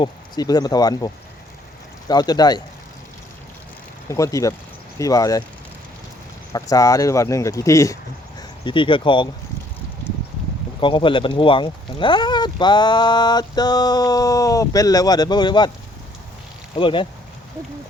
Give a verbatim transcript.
สี่เปอร์เซ็นต์มาถวันผมก็เอาจนได้เป็นคนที่แบบที่ว่าอะไรรักษาได้วันหนึ่งกับที่ที่ที่ที่เครือคองคองของเพื่อนอะไรเป็นห่วงนัดปาโตเป็นอะไรวะเดี๋ยวมาเบิกเลยว่ามาเบิกเนี่ย